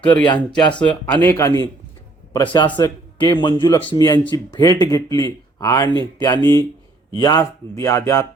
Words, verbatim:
कर यांच्यासह अनेकांनी प्रशासक के मंजुलक्ष्मी यांची भेट घेतली आणि त्यांनी या याद्यात